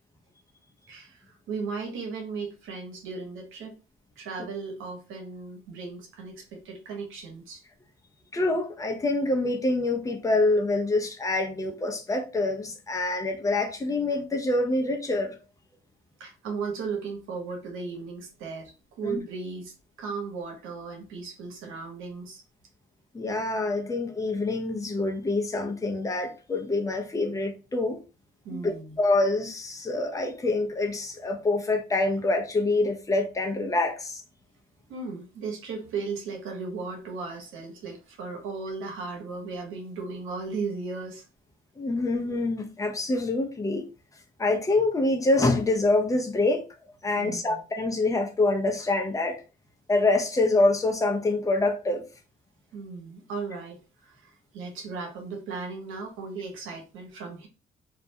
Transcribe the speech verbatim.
We might even make friends during the trip. Travel often brings unexpected connections. True, I think meeting new people will just add new perspectives and it will actually make the journey richer. I'm also looking forward to the evenings there. Cool breeze, calm water, and peaceful surroundings. Yeah, I think evenings would be something that would be my favorite too, Hmm. because uh, I think it's a perfect time to actually reflect and relax. Hmm. This trip feels like a reward to ourselves, like for all the hard work we have been doing all these years. Mhm, absolutely. I think we just deserve this break, and sometimes we have to understand that the rest is also something productive. Hmm. All right, let's wrap up the planning now. Only excitement from here.